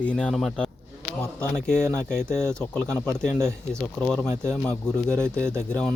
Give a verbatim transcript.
ఈయన అనమాట. మొత్తానికి నాకైతే చుక్కలు కనపడతాయండి. ఈ శుక్రవారం అయితే మా గురుగారు అయితే దగ్గర